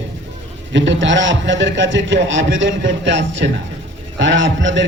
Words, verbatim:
কিন্তু তারা আপনাদের কাছে কেউ আবেদন করতে আসছে না, তারা আপনাদের